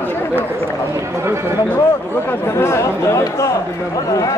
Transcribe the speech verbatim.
مبروك.